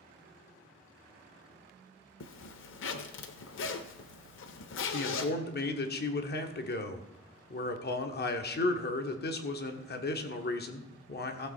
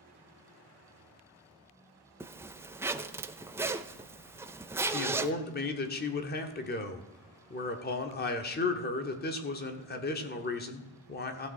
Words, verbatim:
He informed me that she would have to go, whereupon I assured her that this was an additional reason why I